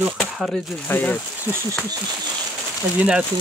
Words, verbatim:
واخا حريت هذه نعتو